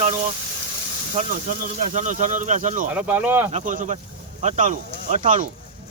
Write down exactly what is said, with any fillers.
છન્નું છન્નું રૂપિયા છન્નું છન્નું રૂપિયા છન્નું નાખો છો ભાઈ સત્તાણું અઠ્ઠાણું